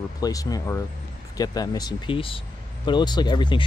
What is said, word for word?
replacement or get that missing piece. But it looks like everything